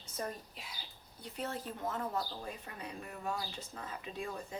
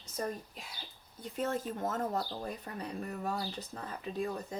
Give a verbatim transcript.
So you, you feel like you want to walk away from it and move on, just not have to deal with it.